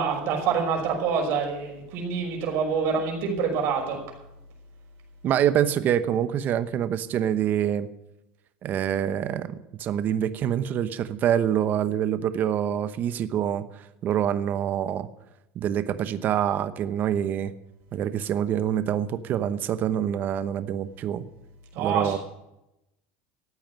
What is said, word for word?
da fare un'altra cosa e quindi mi trovavo veramente impreparato. Ma io penso che comunque sia anche una questione di, eh, insomma, di invecchiamento del cervello a livello proprio fisico. Loro hanno delle capacità che noi, magari che siamo di un'età un po' più avanzata, non, non abbiamo più. No, Loro